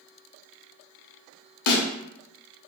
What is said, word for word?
(no speech)